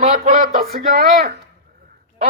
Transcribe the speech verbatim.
ਉਹਨਾਂ ਕੋਲੇ ਦੱਸੀਆਂ